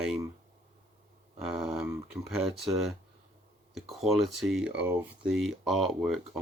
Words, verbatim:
game um, compared to the quality of the artwork on